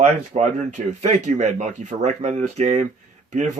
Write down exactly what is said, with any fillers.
Lion Squadron two. Thank you, Mad Monkey, for recommending this game. Beautiful.